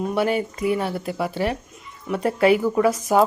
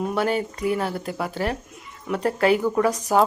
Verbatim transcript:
ತುಂಬಾ ಕ್ಲೀನ್ ಆಗುತ್ತೆ ಪಾತ್ರೆ, ಮತ್ತು ಕೈಗೂ ಕೂಡ ಸಾಫ್ಟ್